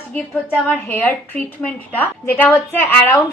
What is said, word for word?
gift হচ্ছে আমার hair ট্রিটমেন্টটা, যেটা হচ্ছে অ্যারাউন্ড